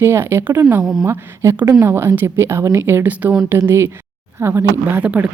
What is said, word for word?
జయ ఎక్కడున్నావమ్మా ఎక్కడున్నావు అని చెప్పి అవని ఏడుస్తూ ఉంటుంది. అవని బాధపడు